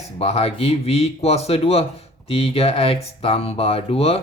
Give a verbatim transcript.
bahagi V kuasa dua. tiga X tambah dua